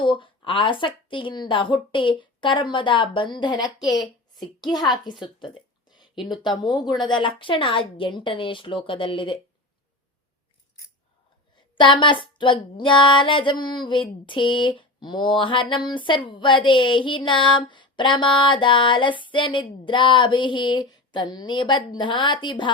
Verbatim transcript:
ಆಸಕ್ತಿಯಿಂದ ಹುಟ್ಟಿ ಕರ್ಮದ ಬಂಧನಕ್ಕೆ ಸಿಕ್ಕಿ ಹಾಕಿಸುತ್ತದೆ. ಇನ್ನು ತಮೋಗುಣದ ಲಕ್ಷಣ ಎಂಟನೇ ಶ್ಲೋಕದಲ್ಲಿದೆ. ತಮಸ್ತ್ವಜ್ಞಾನಜಂ ವಿದ್ಧಿ ಮೋಹನಂ ಸರ್ವದೇಹಿನಾಂ ಪ್ರಮಾದಾಲಸ್ಯ ನಿದ್ರಾಭಿಃ ತನ್ನಿಬಧ್ನಾತಿ